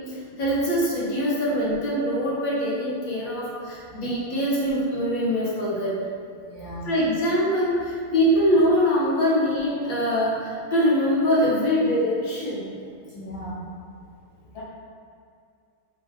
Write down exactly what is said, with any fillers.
helps us reduce the mental load by taking care of details we, we may forget. For Yeah. example, people no longer need uh, to remember every direction. Yeah.